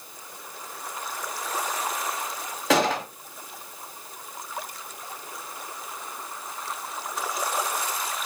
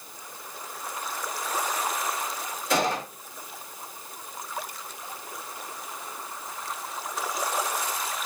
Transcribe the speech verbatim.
(no speech)